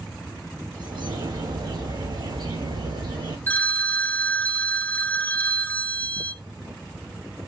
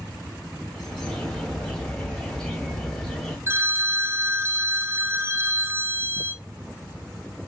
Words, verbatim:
(no speech)